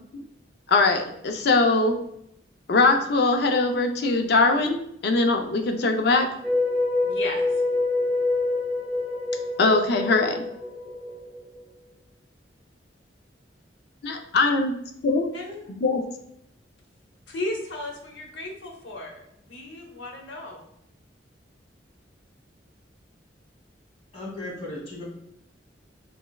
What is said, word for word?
All right, so Rox will head over to Darwin, and then we can circle back? Yes. Okay, hooray. No, I'm cool. Yes. Please tell us what you're grateful for. We want to know. I'm grateful that you